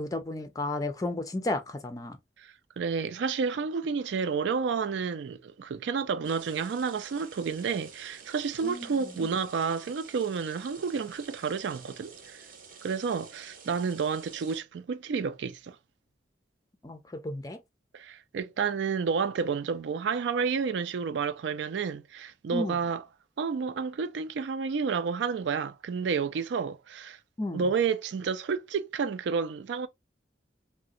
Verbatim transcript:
그러다 보니까 내가 그런 거 진짜 약하잖아. 그래, 사실 한국인이 제일 어려워하는 그 캐나다 문화 중에 하나가 스몰톡인데, 사실 스몰톡 문화가 생각해보면은 한국이랑 크게 다르지 않거든? 그래서 나는 너한테 주고 싶은 꿀팁이 몇 개 있어. 어, 그게 뭔데? 일단은 너한테 먼저 뭐 Hi, how are you? 이런 식으로 말을 걸면은 응, 너가 어, 뭐 I'm good, thank you, how are you? 라고 하는 거야. 근데 여기서 응, 너의 진짜 솔직한 그런 상황